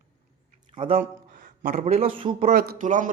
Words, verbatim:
அதான் மற்றபடியெல்லாம் சூப்பராக இருக்குது. துலாம்